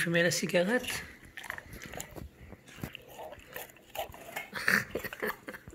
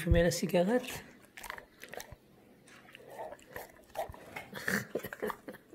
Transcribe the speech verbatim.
fumer la cigarette.